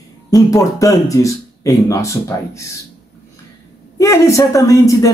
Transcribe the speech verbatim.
importantes em nosso país. E ele certamente deve